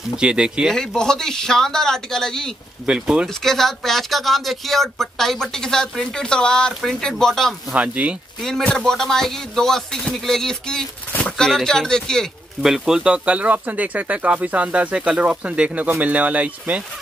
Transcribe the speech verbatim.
ये देखिए, यही बहुत ही शानदार आर्टिकल है जी। बिल्कुल, इसके साथ पैच का काम देखिए और टाई पट्टी के साथ प्रिंटेड सलवार, प्रिंटेड बॉटम। हाँ जी, तीन मीटर बॉटम आएगी, दो अस्सी की निकलेगी इसकी। और कलर चार्ट देखिए। बिल्कुल, तो कलर ऑप्शन देख सकते हैं, काफी शानदार से कलर ऑप्शन देखने को मिलने वाला है इसमें।